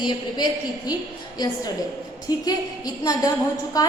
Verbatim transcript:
ये प्रिपेयर की थी यस्टरडे। ठीक है, इतना डन हो चुका है।